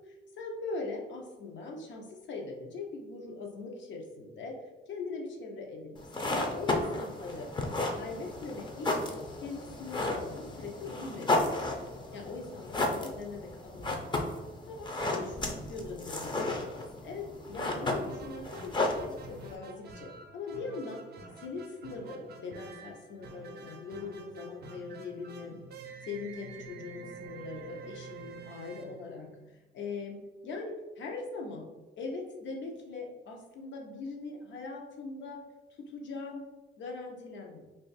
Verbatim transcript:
Sen böyle aslında şanslı sayılabilecek bir grup azınlık içerisinde kendine bir çevre edinmişsin. O yüzden tabii kaybetmemek değil, kendi sınırlarını sürekli bilmelisin. Yani o insanları denemek anlamında. Ama şunu göz önüne koymalısın. Evet, yapmak çok nazikçe. Ama bir yandan senin sınırların, bedensel sınırların, yani yorulduğun zaman hayır diyebilmen, senin kendi çocuğunun sınırları, eşinin, aile olarak. Ee, yani her zaman evet demekle aslında birini hayatında tutacağın garantilenmiyor.